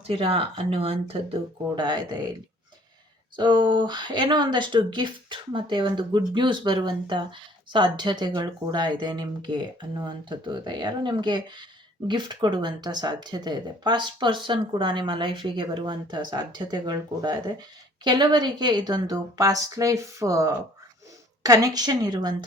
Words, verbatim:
ಮಾಡ್ತೀರಾ ಅನ್ನುವಂಥದ್ದು ಕೂಡ ಇದೆ ಇಲ್ಲಿ. ಸೊ ಏನೋ ಒಂದಷ್ಟು ಗಿಫ್ಟ್ ಮತ್ತು ಒಂದು ಗುಡ್ ನ್ಯೂಸ್ ಬರುವಂಥ ಸಾಧ್ಯತೆಗಳು ಕೂಡ ಇದೆ ನಿಮಗೆ ಅನ್ನುವಂಥದ್ದು ಇದೆ. ಯಾರೋ ನಿಮಗೆ ಗಿಫ್ಟ್ ಕೊಡುವಂಥ ಸಾಧ್ಯತೆ ಇದೆ. ಪಾಸ್ಟ್ ಪರ್ಸನ್ ಕೂಡ ನಿಮ್ಮ ಲೈಫಿಗೆ ಬರುವಂಥ ಸಾಧ್ಯತೆಗಳು ಕೂಡ ಇದೆ. ಕೆಲವರಿಗೆ ಇದೊಂದು ಪಾಸ್ಟ್ ಲೈಫ್ ಕನೆಕ್ಷನ್ ಇರುವಂಥ